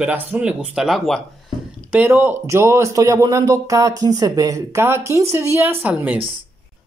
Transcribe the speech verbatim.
pero a Astrun le gusta el agua. Pero yo estoy abonando cada quince, cada quince días al mes.